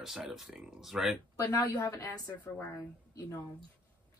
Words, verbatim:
side of things, right? But now you have an answer for why, you know,